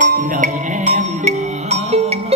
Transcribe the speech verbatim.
đợi em